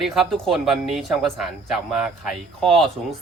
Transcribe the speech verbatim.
สวัสดีครับทุกคนวันนี้ช่างประสานจะมาไขข้อสง